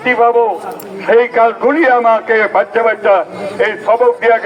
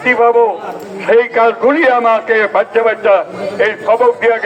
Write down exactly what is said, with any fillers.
সেই কাল গুলি আমাকে বাচ্চা বাচ্চা এই সবক দিয়া